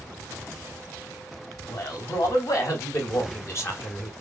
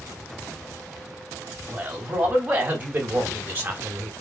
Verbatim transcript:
Well, Robin, where have you been walking this afternoon?